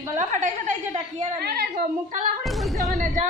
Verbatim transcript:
গলা ফাটাই ফাটাই যে ডাকি আর আমি দেখো মুখটা লাহড়ি বুঝছো মানে যাও